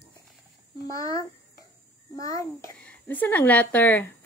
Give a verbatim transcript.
Mag. Mag. Nasaan ang letter?